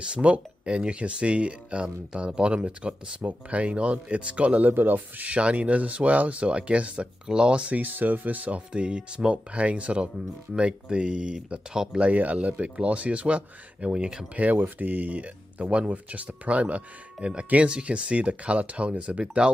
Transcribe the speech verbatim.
smoke, and you can see um, down the bottom it's got the smoke paint on. It's got a little bit of shininess as well, so I guess the glossy surface of the smoke paint sort of make the the top layer a little bit glossy as well. And when you compare with the the one with just the primer, and again you can see the color tone is a bit dull.